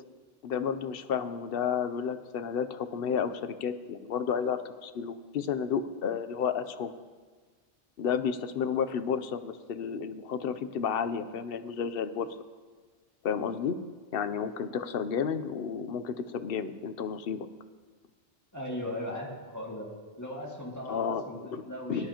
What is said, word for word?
ده برضه مش فاهمه، ده بيقول لك سندات حكومية أو شركات، يعني برضه عايز أعرف تفاصيله. في صندوق آه، اللي هو أسهم، ده بيستثمروا بقى في البورصة، بس ال- المخاطرة فيه بتبقى عالية، فاهم، لأنه زيه زي البورصة. فاهم قصدي؟ يعني ممكن تخسر جامد وممكن تكسب جامد، أنت ونصيبك. ايوه ايوه، عارف الحوار ده اللي هو اسهم، طالعه اه. اسهم بتنزل بقى،